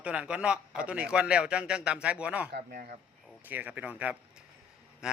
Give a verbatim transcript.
ตัวนั้นก่อนเนาะเอาตัวนี้ก่อนแล้วจังจังตำสายบัวเนาะครับแม่ครับโอเคครับพี่น้องครับ